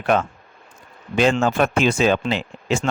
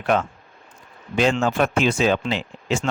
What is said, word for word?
का बेहद नफरत थी उसे अपने इस